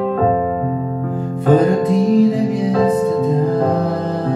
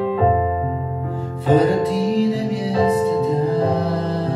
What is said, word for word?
Fără tine mi-este